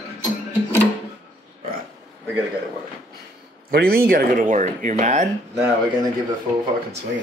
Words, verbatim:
Right, we gotta go to work. What do you mean you gotta go to work? You're mad? No, we're gonna give a full fucking swing.